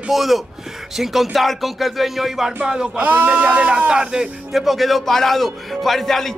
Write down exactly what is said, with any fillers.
pudo, sin contar con que el dueño iba armado. Cuatro y media de la tarde, tiempo quedó parado. Parece